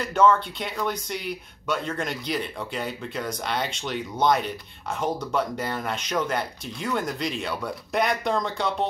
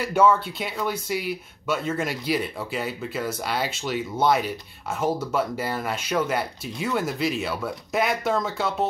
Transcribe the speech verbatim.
dark, you can't really see, but you're going to get it, okay? Because I actually light it. I hold the button down and I show that to you in the video. But bad thermocouple.